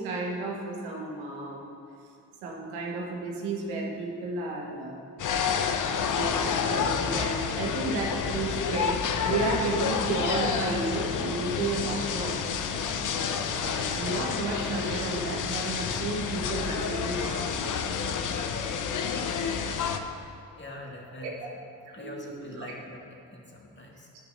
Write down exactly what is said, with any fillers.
kind of some uh, some kind of a disease where people are uh, I think that instead they are getting sicker by eating some fruits. I'm not much familiar with that, but I've seen people suffering because of that. Yeah, definitely. I also feel like that in sometimes.